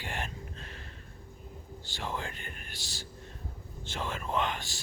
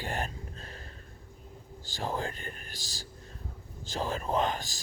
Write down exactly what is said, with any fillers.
again. So it is. So it was.